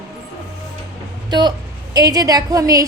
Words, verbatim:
তো এই যে দেখো আমি এই